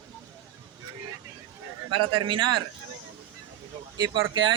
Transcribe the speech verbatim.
Para terminar, y porque hay